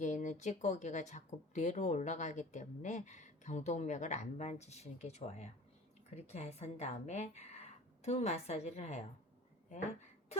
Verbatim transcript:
얘는 찌꺼기가 자꾸 뇌로 올라가기 때문에 경동맥을 안 만지시는 게 좋아요. 그렇게 해서 한 다음에 등 마사지를 해요. 네?